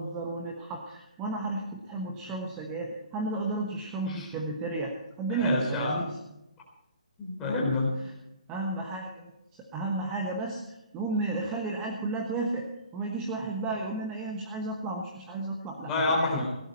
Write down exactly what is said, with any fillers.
الضرورة تحط وانا عارف تحبوا تشربوا سجاير هل تقدروا تشربوا في الكافيتيريا الدنيا كويسه اهم حاجه اهم حاجه بس نقوم نخلي العيال كلها توافق وما يجيش واحد بقى يقول لنا ايه مش عايز اطلع مش مش عايز اطلع لا يا عم احمد